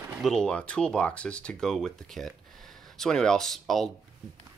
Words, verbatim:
little uh, toolboxes to go with the kit. So anyway, I'll, I'll